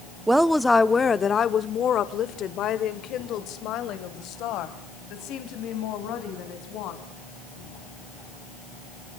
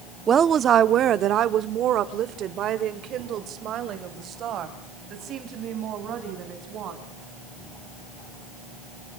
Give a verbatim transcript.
Well was I aware that I was more uplifted by the enkindled smiling of the star that seemed to me more ruddy than its wont.